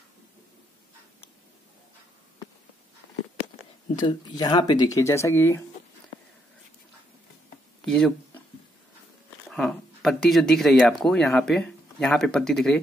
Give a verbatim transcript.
तो यहाँ पे देखिए जैसा कि ये जो हाँ पत्ती जो दिख रही है आपको यहाँ पे यहाँ पे पत्ती दिख रही है।